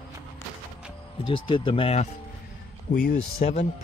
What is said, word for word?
I just did the math. We use seven